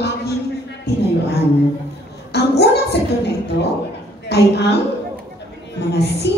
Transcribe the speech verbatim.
aking tinayuan. Ang unang sektor na ito ay ang mga